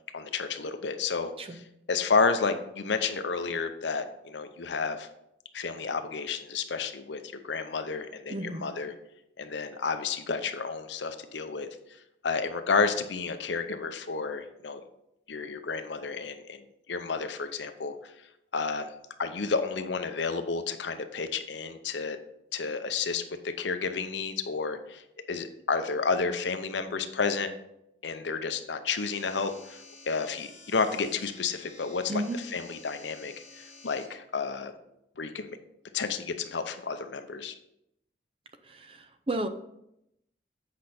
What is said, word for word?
on the church a little bit. So, Sure. as far as like you mentioned earlier that, you know, you have family obligations, especially with your grandmother and then your Mhm. mother, and then obviously you got your own stuff to deal with. Uh, in regards to being a caregiver for, you know, your your grandmother and, and your mother, for example, uh, are you the only one available to kind of pitch in to to assist with the caregiving needs, or is are there other family members present and they're just not choosing to help? Uh, if you you don't have to get too specific, but what's like the Mhm. family dynamic like, uh, where you can ma- potentially get some help from other members? Well,